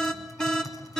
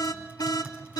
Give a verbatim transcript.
(no speech)